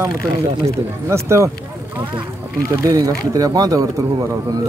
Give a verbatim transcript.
निघत नसते नसते तुमच्या डेअरिंग असली तरी बांधावर तर उभा राहतो.